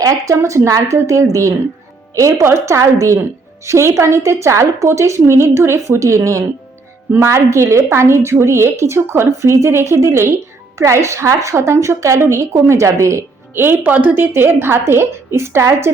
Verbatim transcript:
এক চামচ নারকেল তেল দিন। এরপর চাল দিন। সেই পানিতে চাল পঁচিশ মিনিট ধরে ফুটিয়ে নিন। মাড় গেলে পানি ঝরিয়ে কিছুক্ষণ ফ্রিজে রেখে দিলেই প্রায় ষাট শতাংশ ক্যালোরি কমে যাবে। এই পদ্ধতিতে ভাতে স্টার্চ